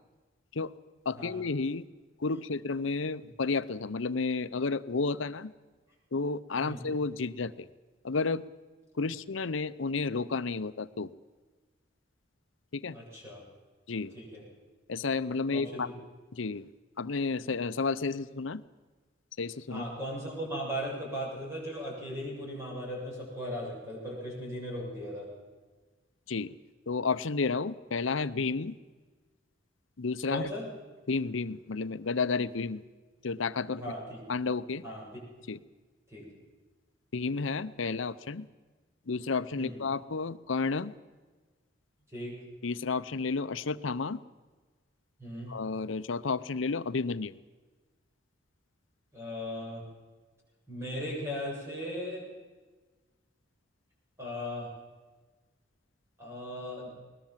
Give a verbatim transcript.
जो अकेले हाँ ही कुरुक्षेत्र में पर्याप्त था। मतलब मैं अगर वो होता ना तो आराम से वो जीत जाते, अगर कृष्ण ने उन्हें रोका नहीं होता तो। ठीक है। अच्छा जी। ऐसा है, मतलब मैं एक बात। ऑप्शन। जी। आपने स- सवाल सही से सुना, सही से सुना। हाँ, कौन सा वो महाभारत का पात्र था जो अकेले ही पूरी महाभारत में सबको हरा सकता था पर कृष्ण जी ने रोक दिया था? जी। तो ऑप्शन दे रहा हूँ, पहला है भीम, दूसरा है कौन सा? भीम, भीम मतलब में गदाधारी भीम, जो ताकतवर थे हाँ ठीक है। पांडवों के। हाँ ठीक। जी। ठीक। भीम है पहला ऑप्शन। दूसरा ऑप्शन लिखो हम्म। आप, कर्ण। ठीक। तीसरा ऑप्शन ले लो अश्वत्थामा। हम्म। और चौथा ऑप्शन ले लो अभिमन्यु। अ, मेरे ख्याल से अ, अ,